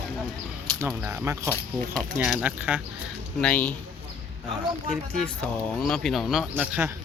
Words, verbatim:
น้องหลามาขอบปูขอบงานนะคะในคลิปที่สองเนาะพี่น้องเนาะนะคะ